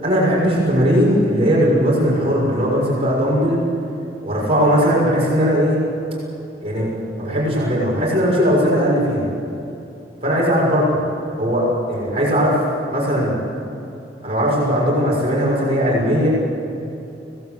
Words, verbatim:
انا ما بحبش التمارين اللي هي بالوزن الحر، اللي هو بمسك بقى دمبل وارفعه مثلا، بحيث ان انا ايه يعني ما بحبش اعملها، بحيث ان انا اشيل اوزان اقل فيها. فانا عايز اعرف برضه، هو يعني عايز اعرف مثلا، انا ما اعرفش انتوا عندكم مقسمينها مثلا هي علميه